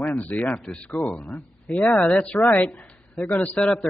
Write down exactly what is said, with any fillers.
Wednesday after school, huh? Yeah, that's right. They're going to set up their